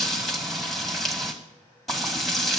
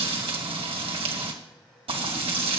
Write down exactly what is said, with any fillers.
(no speech)